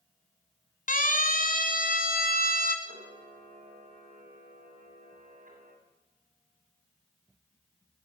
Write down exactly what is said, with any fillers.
(no speech)